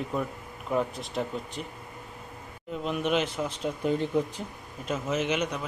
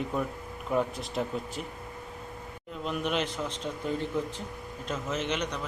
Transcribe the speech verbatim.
করার চেষ্টা করছি। বন্ধুরা এই সসটা তৈরি করছি, এটা হয়ে গেলে তারপর